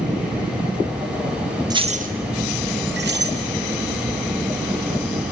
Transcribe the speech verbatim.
(no speech)